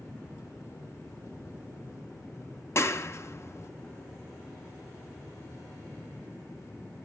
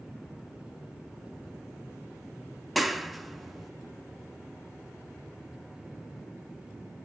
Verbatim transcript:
(no speech)